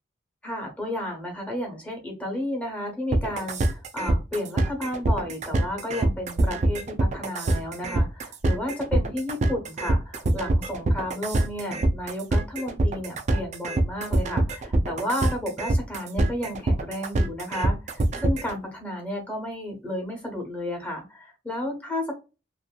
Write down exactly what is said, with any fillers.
ค่ะตัวอย่างนะคะก็อย่างเช่นอิตาลีนะคะที่มีการอ่าเปลี่ยนรัฐบาลบ่อยแต่ว่าก็ยังเป็นประเทศที่พัฒนาแล้วนะคะหรือว่าจะเป็นที่ญี่ปุ่นค่ะหลังสงครามโลกเนี่ยนายกรัฐมนตรีเนี่ยเปลี่ยนบ่อยมากเลยค่ะแต่ว่าระบบราชการเนี่ยก็ยังแข็งแรงอยู่นะคะซึ่งการพัฒนาเนี่ยก็ไม่เลยไม่สะดุดเลยอะค่ะแล้วถ้า